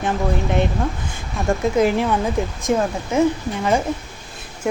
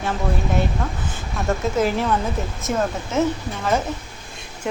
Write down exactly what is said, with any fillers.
ഞാൻ പോയിണ്ടായിരുന്നു. അതൊക്കെ കഴിഞ്ഞ് വന്ന് തിരിച്ച് വന്നിട്ട് ഞങ്ങൾ